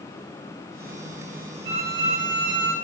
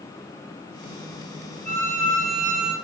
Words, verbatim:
(no speech)